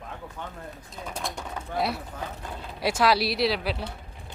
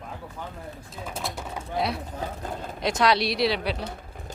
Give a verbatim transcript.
Bare gå fremad, der sker ikke. Ja. Jeg tager lige det der billede.